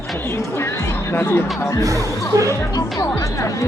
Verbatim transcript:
หน้าที่ของเขา